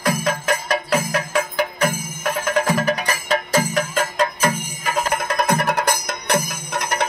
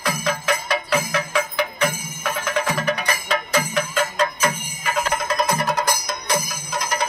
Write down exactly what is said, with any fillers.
(no speech)